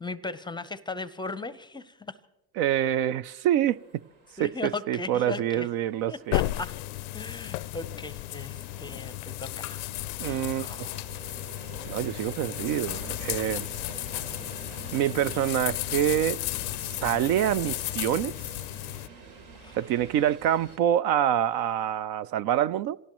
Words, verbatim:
Mi personaje está deforme. Eh, sí, sí, Sí, sí, ok, sí, por así ok. decirlo, sí. Ok, este, te toca. Mm, no, yo sigo perdido. Eh, mi personaje sale a misiones. O sea, tiene que ir al campo a, a salvar al mundo.